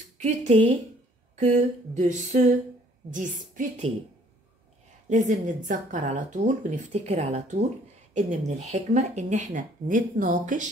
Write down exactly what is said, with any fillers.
discuter que de se disputer. لازم نتذكر على طول ونفتكر على طول إن من الحكمة إن إحنا نتناقش